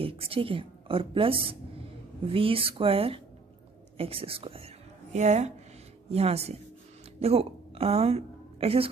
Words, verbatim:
X, ठीक है, और plus we square x square, ये आया। यहाँ से देखो एक्स